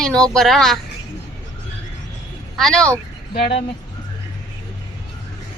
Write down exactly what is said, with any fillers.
ನೀನು ಹೋಗಿ ಬರೋಣ. ಅನು ಬೇಡ